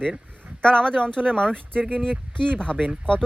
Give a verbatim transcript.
তারা আমাদের অঞ্চলের মানুষদেরকে নিয়ে কী ভাবেন, কত